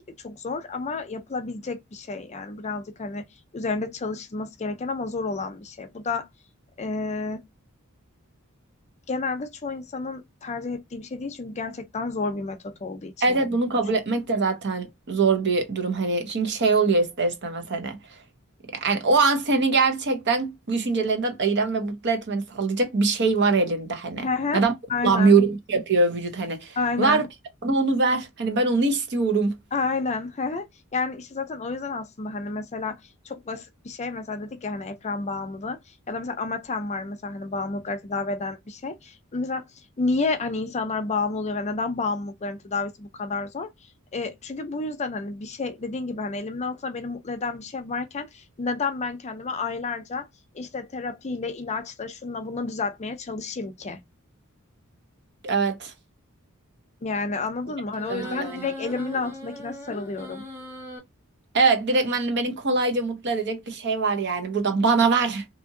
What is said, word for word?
çok zor ama yapılabilecek bir şey. Yani birazcık hani üzerinde çalışılması gereken ama zor olan bir şey. Bu da e, genelde çoğu insanın tercih ettiği bir şey değil çünkü gerçekten zor bir metot olduğu için. Evet, evet, bunu kabul etmek de zaten zor bir durum hani çünkü şey oluyor ister istemez hani. Yani o an seni gerçekten düşüncelerinden ayıran ve mutlu etmeni sağlayacak bir şey var elinde hani. Hı hı, Neden aynen. kullanmıyorum yapıyor vücut hani. Aynen. Var bana onu ver. Hani ben onu istiyorum. Aynen. Hı hı. Yani işte zaten o yüzden aslında hani mesela çok basit bir şey mesela dedik ya hani ekran bağımlılığı ya da mesela Amatem var mesela hani bağımlılıkları tedavi eden bir şey. Mesela niye hani insanlar bağımlı oluyor ve neden bağımlılıkların tedavisi bu kadar zor? E, çünkü bu yüzden hani bir şey dediğin gibi hani elimin altında beni mutlu eden bir şey varken neden ben kendime aylarca işte terapiyle, ilaçla, şunla bunu düzeltmeye çalışayım ki? Evet. Yani anladın mı? Hani o yüzden direkt elimin altındakine sarılıyorum. Evet, direkt beni kolayca mutlu edecek bir şey var yani. Burada bana ver.